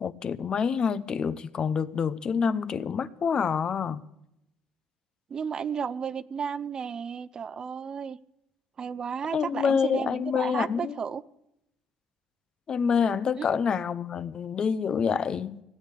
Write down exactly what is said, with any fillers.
Một triệu mấy, hai triệu thì còn được được chứ năm triệu mắc quá à. Nhưng mà anh rộng về Việt Nam nè, trời ơi, hay quá, em chắc là em sẽ đem những cái bài hát với thử. Em mê ảnh tới cỡ nào mà đi dữ vậy?